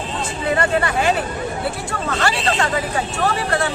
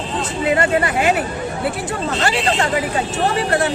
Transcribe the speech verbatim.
कुछ लेना देना है नहीं, लेकिन जो महाविकास आघाड़ी का जो भी प्रधान